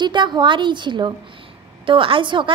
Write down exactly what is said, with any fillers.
বৃষ্টিটা হওয়ারই ছিল। তো আজ সকাল